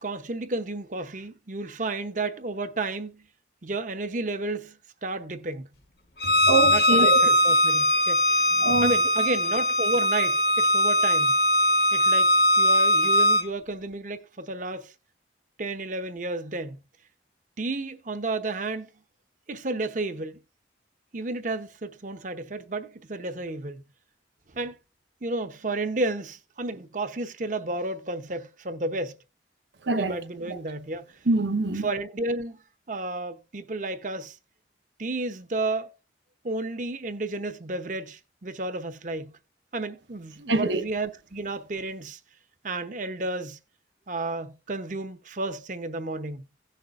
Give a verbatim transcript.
constantly consume coffee, you will find that over time your energy levels start dipping. That's what I Okay. felt personally. Yeah. I mean, Okay. again, not overnight, it's over time. It's like you are using, you are consuming like for the last ten, eleven years then. Tea, on the other hand, it's a lesser evil. Even it has its own side effects, but it's a lesser evil. And, you know, for Indians, I mean, coffee is still a borrowed concept from the West. You might Correct. be knowing Correct. that, yeah. Mm-hmm. For Indian uh, people like us, tea is the only indigenous beverage which all of us like. I mean, v- what we Agree. have seen our parents and elders uh, consume first thing in the morning.